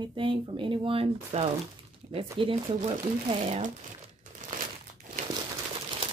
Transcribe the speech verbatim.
anything from anyone. So let's get into what we have.